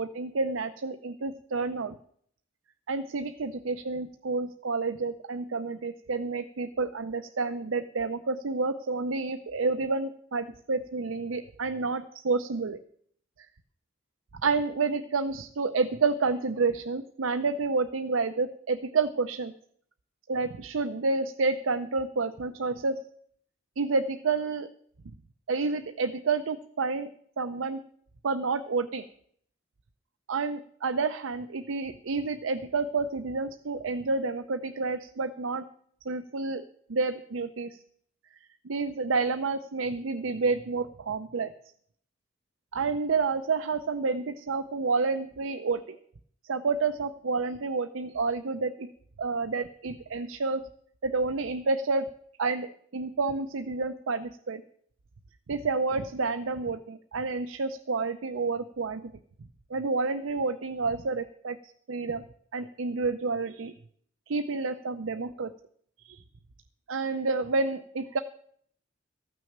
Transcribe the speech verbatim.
voting can naturally increase turnout. And civic education in schools, colleges, and communities can make people understand that democracy works only if everyone participates willingly and not forcibly. And when it comes to ethical considerations, mandatory voting raises ethical questions like should the state control personal choices? Is ethical is it ethical to fine someone for not voting? On other hand, it is, is it ethical for citizens to enjoy democratic rights but not fulfill their duties? These dilemmas make the debate more complex. And there also have some benefits of voluntary voting. Supporters of voluntary voting argue that it uh, that it ensures that only interested and informed citizens participate. This avoids random voting and ensures quality over quantity. And voluntary voting also respects freedom and individuality, key pillars of democracy. And uh, when it comes